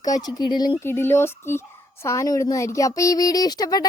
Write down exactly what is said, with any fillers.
ചിക്കിടിലും കിടിലോസ്കി സാധനം ഇടുന്നതായിരിക്കും. അപ്പോൾ ഈ വീഡിയോ ഇഷ്ടപ്പെട്ട